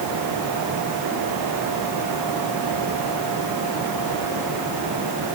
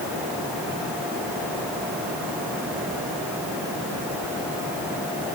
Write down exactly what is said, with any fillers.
(no speech)